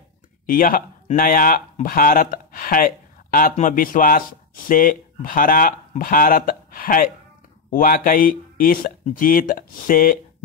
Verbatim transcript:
यह नया भारत है, आत्मविश्वास से भरा भारत है। वाकई इस जीत से